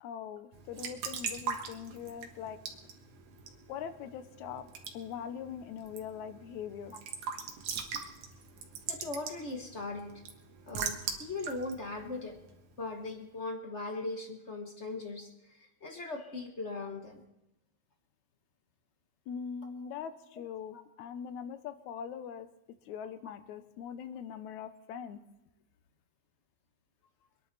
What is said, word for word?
Oh, so do you think this is dangerous? Like, what if we just stop valuing in a real life behavior? It already started. Uh, People won't admit it, but they want validation from strangers instead of people around them. Mm, that's true. And the numbers of followers, it really matters more than the number of friends.